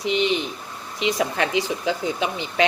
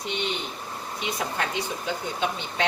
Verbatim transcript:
ที่ที่สำคัญที่สุดก็คือต้องมีแป้ง